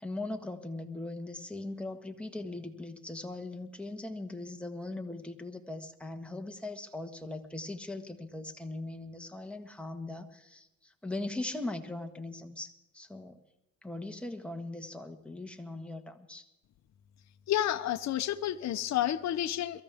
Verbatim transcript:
And monocropping, like growing the same crop repeatedly, depletes the soil nutrients and increases the vulnerability to the pests. And herbicides also, like residual chemicals, can remain in the soil and harm the beneficial microorganisms. So, what do you say regarding this soil pollution on your terms? Yeah, uh, social pol- uh, soil pollution